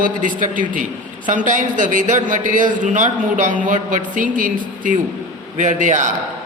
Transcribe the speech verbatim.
both destructivity. Sometimes the weathered materials do not move downward but sink in situ where they are.